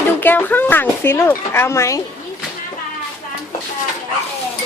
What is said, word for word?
ดูแก้วข้างหลังสิลูกเอาไหม